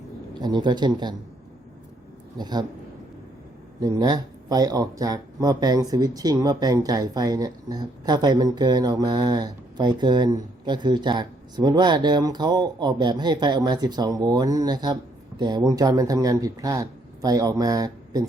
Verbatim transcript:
อันนี้ก็เช่นกันนะครับหนึ่งนะไฟออกจากหม้อแปลงสวิตชิ่งหม้อแปลงจ่ายไฟเนี่ยนะครับถ้าไฟมันเกินออกมาไฟเกินก็คือจากสมมติว่าเดิมเขาออกแบบให้ไฟออกมาสิบสองโวลต์นะครับแต่วงจรมันทำงานผิดพลาดไฟออกมาเป็น